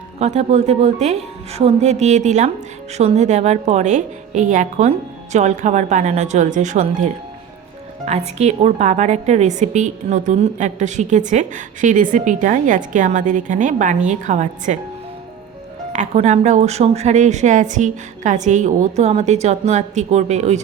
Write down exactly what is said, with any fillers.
কথা বলতে বলতে সন্ধে দিয়ে দিলাম। সন্ধে দেওয়ার পরে এই এখন জলখাবার বানানো চলছে সন্ধ্যের। আজকে ওর বাবার একটা রেসিপি নতুন একটা শিখেছে, সেই রেসিপিটাই আজকে আমাদের এখানে বানিয়ে খাওয়াচ্ছে। এখন আমরা ওর সংসারে এসে আছি, কাজেই ও তো আমাদের যত্ন আত্তি করবে, ওই